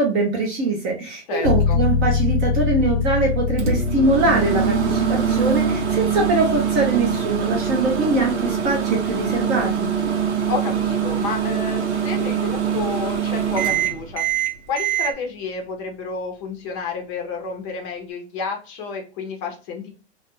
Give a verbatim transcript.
ben precise. Certo. Inoltre, un facilitatore neutrale potrebbe stimolare la partecipazione senza però forzare nessuno, lasciando quindi anche spazi più riservati. Ho capito, ma eh, se nel gruppo c'è poca fiducia, quali strategie potrebbero funzionare per rompere meglio il ghiaccio e quindi far sentire